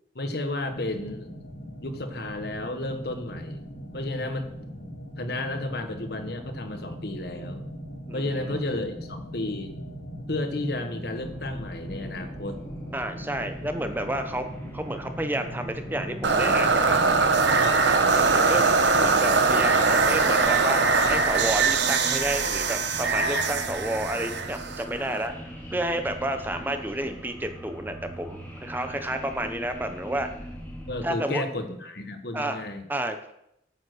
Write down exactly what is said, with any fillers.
ไม่ใช่ว่าเป็นยุบสภาแล้วเริ่มต้นใหม่เพราะฉะนั้นมันคณะรัฐบาลปัจจุบันเนี้ยเขาทำมาสองปีแล้วเพราะฉะนั้นเขาจะเหลืออีกสองปีเพื่อที่จะมีการเลือกตั้งใหม่ในอนาคตอ่าใช่แล้วเหมือนแบบว่าเขาเขาเหมือนเขาพยายามทำอะไรสักอย่างที่ผมได้อ่านมาเรื่องแบบพยายามให้เหมือนแบบว่าให้สวรีบตั้งไม่ได้หรือแบบประมาณเลือกตั้งสวอะไรจำจะไม่ได้แล้วเพื่อให้แบบว่าสามารถอยู่ได้ถึงปีเจ็ดสิบน่ะแต่ผมเขาคล้ายๆประมาณนี้นะแบบเหมือนว่าถ้าสมมติกฎหมายนะพูดง่ายอ่า